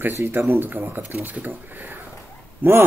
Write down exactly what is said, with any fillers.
かしいたもんとか分かってますけど、まあ